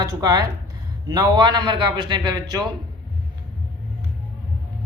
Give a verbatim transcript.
आ चुका है। नौवां नंबर का प्रश्न है बच्चों,